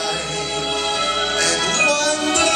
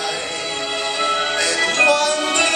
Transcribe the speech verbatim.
(no speech)